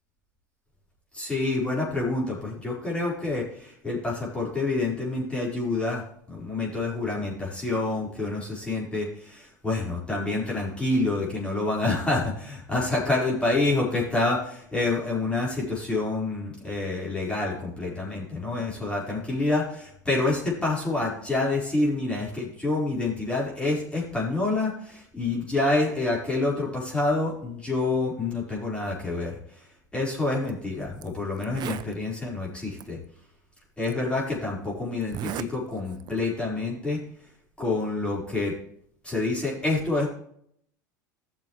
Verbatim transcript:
Sí, buena pregunta. Pues yo creo que el pasaporte evidentemente ayuda en un momento de juramentación, que uno se siente, bueno, también tranquilo de que no lo van a, a sacar del país o que está eh, en una situación eh, legal completamente, ¿no? Eso da tranquilidad. Pero este paso a ya decir, mira, es que yo, mi identidad es española y ya eh, aquel otro pasado, yo no tengo nada que ver. Eso es mentira, o por lo menos en mi experiencia no existe. Es verdad que tampoco me identifico completamente con lo que se dice, esto es